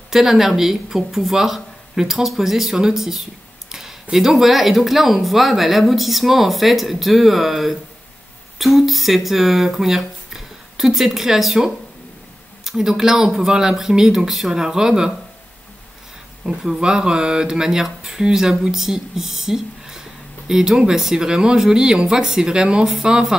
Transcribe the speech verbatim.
tel un herbier pour pouvoir le transposer sur nos tissus. Et donc voilà, et donc là on voit bah, l'aboutissement en fait de euh, toute cette euh, comment dire, toute cette création. Et donc là on peut voir l'imprimer donc sur la robe. On peut voir euh, de manière plus aboutie ici. Et donc bah, c'est vraiment joli. Et on voit que c'est vraiment fin. Enfin,